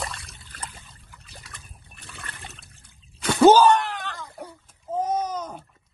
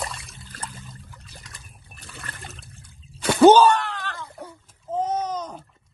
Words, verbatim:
哇！